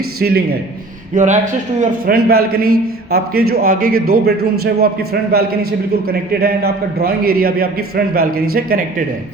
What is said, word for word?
Ceiling है। Your access to your front balcony, आपके जो आगे के दो बेडरूम्स है वो आपकी फ्रंट बैल्कनी से बिल्कुल कनेक्टेड है एंड आपका ड्राइंग एरिया भी आपकी फ्रंट बैल्कनी से कनेक्टेड है।